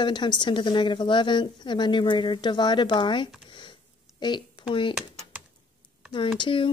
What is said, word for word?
seven times ten to the negative eleventh, and my numerator divided by eight point nine two